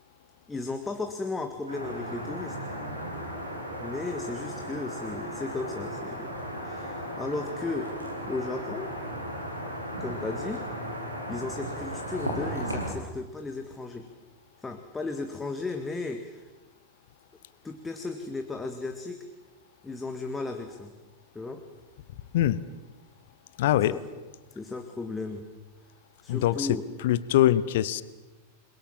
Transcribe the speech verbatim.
Ils n'ont pas forcément un problème avec les touristes, mais c'est juste que c'est comme ça. Alors que au Japon, comme tu as dit, ils ont cette culture de, ils n'acceptent pas les étrangers. Enfin, pas les étrangers, mais toute personne qui n'est pas asiatique, ils ont du mal avec ça. Tu vois? Hmm. Ah C'est oui. ça, c'est ça le problème. Donc Surtout, c'est plutôt une question.